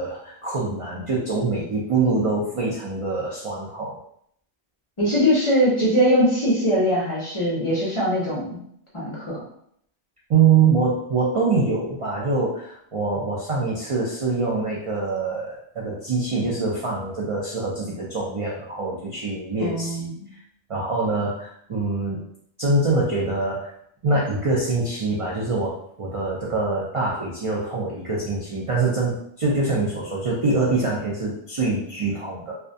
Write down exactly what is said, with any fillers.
困难，就走每一步路都非常的酸痛。你是就是直接用器械练，还是也是上那种团课？嗯，我我都有吧。就我我上一次是用那个那个机器，就是放这个适合自己的重量，然后就去练习。嗯然后呢，嗯，真正的觉得那一个星期吧，就是我我的这个大腿肌肉痛了一个星期，但是真就就像你所说，就第二、第三天是最剧痛的。